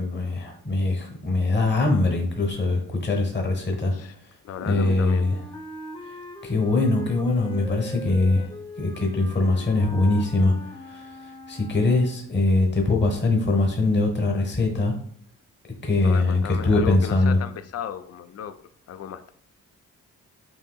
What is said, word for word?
Me, me, me da hambre incluso escuchar esa receta. La verdad, no, a mí también. Eh, qué bueno, qué bueno. Me parece que, que, que tu información es buenísima. Si querés, eh, te puedo pasar información de otra receta A ver, que, que contame, estuve algo que no sea pensando. tan pesado como el locro, algo más